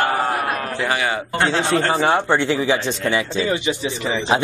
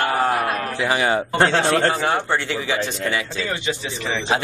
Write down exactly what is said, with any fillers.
They hung up. Do you think she hung up, or do you think we got disconnected? I think it was just disconnected.